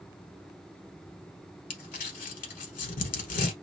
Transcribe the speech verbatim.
(no speech)